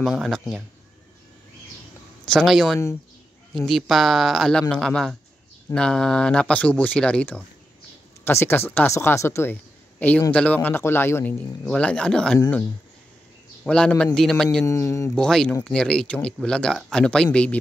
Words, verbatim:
mga anak niya. Sa ngayon, hindi pa alam ng ama na napasubo sila rito. Kasi kaso-kaso to eh. Eh yung dalawang anak ko layon, hindi, wala, ano, ano nun? Wala naman, hindi naman yun buhay nung kinireit yung Itbulaga. Ano pa yung baby